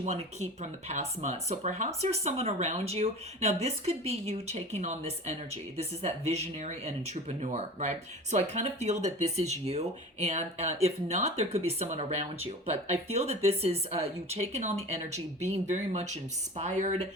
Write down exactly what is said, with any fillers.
want to keep from the past month. So perhaps there's someone around you. Now, this could be you taking on this energy. This is that visionary and entrepreneur, right? So I kind of feel that this is you. And uh, if not, there could be someone around you. But I feel that this is uh, you taking on the energy, being very much inspired,